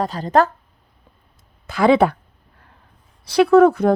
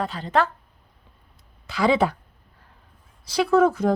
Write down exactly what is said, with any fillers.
다르다? 다르다. 식으로 그려